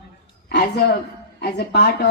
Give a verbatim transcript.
as a as a part of